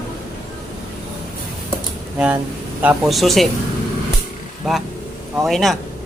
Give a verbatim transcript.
Yan. Tapos susi. Ba? Okay na.